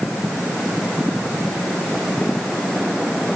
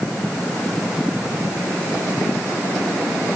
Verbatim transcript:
(no speech)